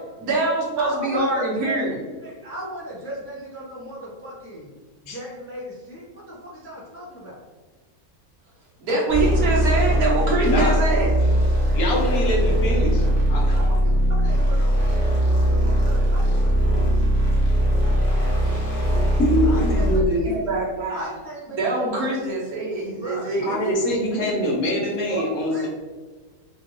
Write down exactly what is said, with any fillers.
That was supposed to be already period. I wouldn't address that nigga on no motherfucking regulated shit. What the fuck is y'all talking about? That's what he just said. That's what Chris nah. just said. Y'all wouldn't even let me finish. That what Chris just said. He just said, I didn't say he came to man and man on some.